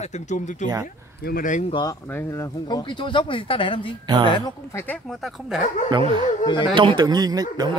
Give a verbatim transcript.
từng chùm từng chùm yeah. Nhưng mà đây không có, đây là không có. Không, cái chỗ dốc này ta để làm gì? À. Để nó cũng phải test mà ta không để. Đúng. Ta để trong tự nhiên đấy, đúng.